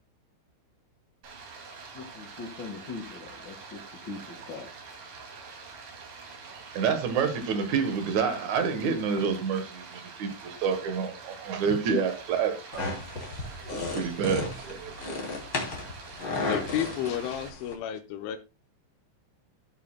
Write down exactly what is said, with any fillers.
This is from the people. That's just the people's fact. And that's a mercy from the people, because I, I didn't get none of those mercies when the people were stalking on, on their behalf last time. Pretty bad. The people would also like direct